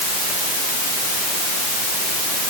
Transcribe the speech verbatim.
(no speech)